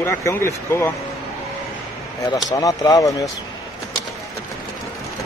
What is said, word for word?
O buracão que ele ficou, ó. Era só na trava mesmo.